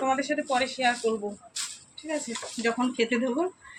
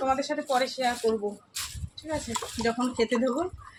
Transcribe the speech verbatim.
তোমাদের সাথে পরে শেয়ার করব, ঠিক আছে, যখন খেতে দেবো